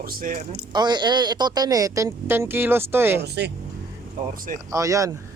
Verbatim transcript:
Torse, ano? Oh, eh, ito ten eh. ten kilos to eh. Torse. Torse. Oh, yan.